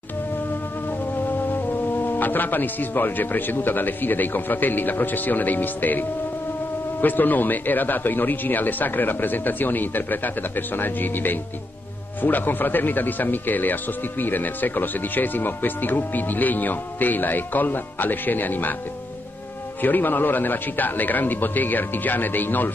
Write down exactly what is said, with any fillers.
A Trapani si svolge, preceduta dalle file dei confratelli, la processione dei misteri. Questo nome era dato in origine alle sacre rappresentazioni interpretate da personaggi viventi. Fu la confraternita di San Michele a sostituire nel secolo sedicesimo questi gruppi di legno, tela e colla alle scene animate. Fiorivano allora nella città le grandi botteghe artigiane dei Nolfi,